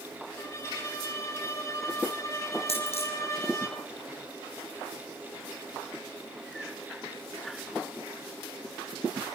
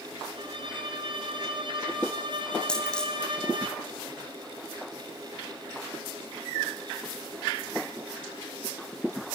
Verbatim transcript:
(no speech)